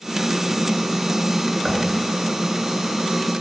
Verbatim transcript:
(no speech)